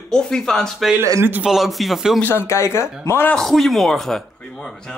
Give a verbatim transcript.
of FIFA aan het spelen en nu toevallig ook FIFA filmpjes aan het kijken. Ja. Mannen, goedemorgen. Goedemorgen.